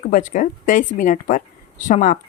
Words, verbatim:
बजकर तेईस मिनट पर समाप्त।